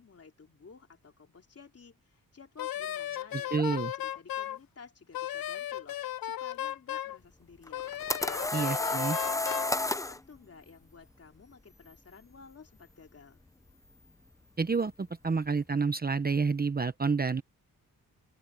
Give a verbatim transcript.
mulai tumbuh atau kompos jadi. Jadwal sederhana dan Setuju. cerita di komunitas juga bisa bantu loh, supaya nggak merasa sendirian. Iya sih. Ada contoh nggak yang buat kamu makin penasaran walau sempat gagal? Jadi waktu pertama kali tanam selada ya di balkon dan